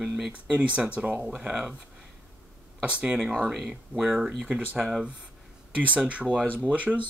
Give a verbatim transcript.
makes any sense at all to have a standing army where you can just have decentralized militias